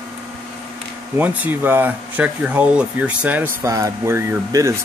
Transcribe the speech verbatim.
Once you've uh, checked your hole, if you're satisfied where your bit is